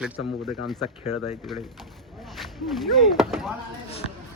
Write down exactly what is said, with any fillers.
चॉकलेटचा मोदक आमचा खेळत आहे तिकडे.